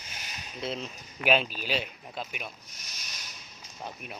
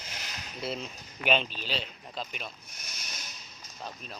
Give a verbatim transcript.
เดินอย่างดีเลยนะครับพี่น้องฝากพี่น้อง